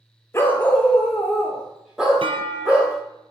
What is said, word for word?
(no speech)